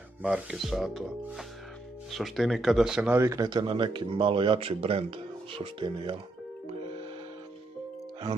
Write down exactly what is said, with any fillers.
marke satova. U suštini, kada se naviknete na neki malo jači brend, u suštini, jel?